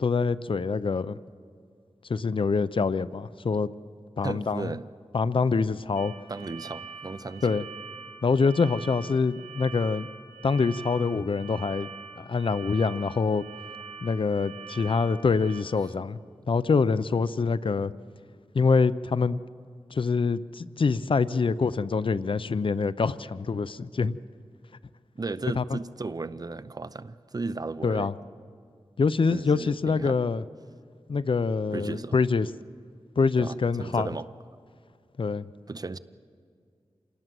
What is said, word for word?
都在嘴那个就是纽约的教练嘛，说把他们当把他们当驴子操，当驴操农场主。对，然后我觉得最好笑的是那个当驴操的五个人都还安然无恙，然后那个其他的队都一直受伤，然后就有人说是那个因为他们就是季赛季的过程中就已经在训练那个高强度的时间。对，这这这五个人真的很夸张，这一直打都不会。对啊，尤其是尤其是那个那个 Bridges Bridges Bridges 跟 Hart， 对，不全。